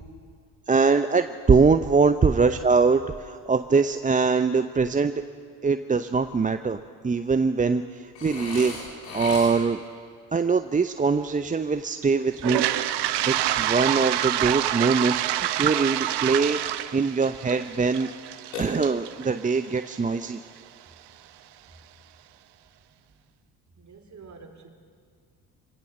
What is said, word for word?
and I don't want to rush out of this, and present it does not matter even when we live, or I know this conversation will stay with me. It's one of the those moments you replay in your head when the day gets noisy. Yes, you are absolutely.